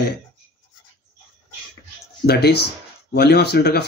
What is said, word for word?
that is volume of cylinder का